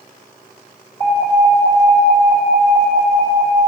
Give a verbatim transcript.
(no speech)